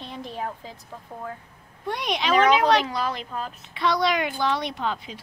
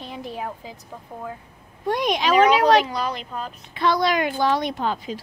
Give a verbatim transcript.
candy outfits before. Wait, and I wonder all holding what lollipops. Color lollipops.